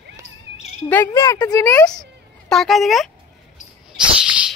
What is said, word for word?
দেখবি একটা জিনিস, টাকা দিকে